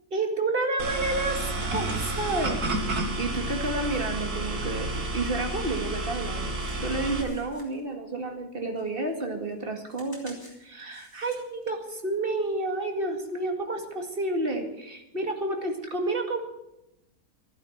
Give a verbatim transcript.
Y tú nada más le das eso. Y tú te quedas mirando como que, ¿y será conmigo que está hablando? Tú le dices, no, mira, no solamente le doy eso, le doy otras cosas. Ay, Dios mío, ay, Dios mío, ¿cómo es posible? Mira cómo te... Mira cómo...